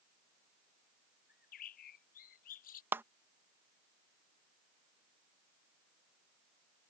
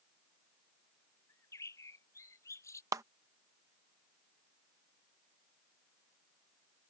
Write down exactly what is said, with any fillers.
(no speech)